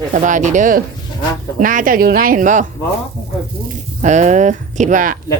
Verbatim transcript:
สบายดีเด้อนาเจ้าอยู่ไหนเห็นบ่บ่เออคิดว่าแล้ว